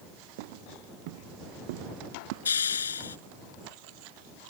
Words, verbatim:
(no speech)